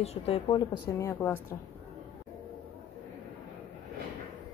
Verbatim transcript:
Шутоеполипа семия гластра.